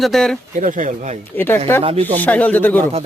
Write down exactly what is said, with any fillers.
জাতের এটা শাইওয়াল ভাই, এটা একটা শাইওয়াল জাতের গরু।